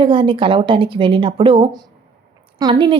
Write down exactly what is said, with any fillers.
గారిని కలవటానికి వెళ్ళినప్పుడు అన్ని